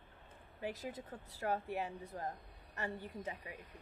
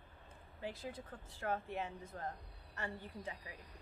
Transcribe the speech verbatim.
Make sure to cut the straw at the end as well, and you can decorate if you